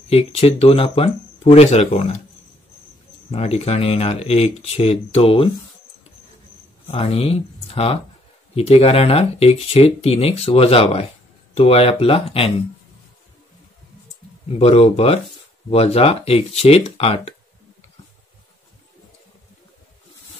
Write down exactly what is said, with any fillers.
एक छेद दोन आपण पुढे सरकवणार, या ठिकाणी येणार एक छेद दोन आणि हा इथे काय राहणार एक छेद तीन एक्स वजा वाय, तो आहे आपला एन बरोबर वजा एक छेद आठ.